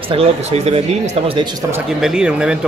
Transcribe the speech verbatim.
Está claro que sois de Berlín, estamos de hecho estamos aquí en Berlín en un evento